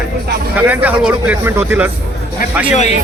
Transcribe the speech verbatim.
सगळ्यांच्या हळूहळू प्लेसमेंट होतीलच अशी